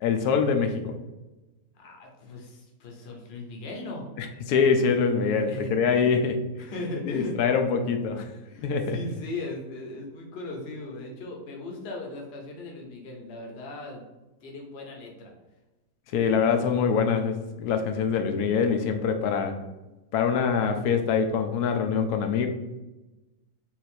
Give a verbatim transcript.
El Sol de México. Ah, pues, pues Luis Miguel, ¿no? Sí, sí, es Luis Miguel. Te quería ahí distraer un poquito. Sí, sí, es, es- es muy conocido. De hecho, me gustan las canciones de Luis Miguel. La verdad, tienen buena letra. Sí, la verdad son muy buenas es- las canciones de Luis Miguel y siempre para, para una fiesta ahí con una reunión con amigos.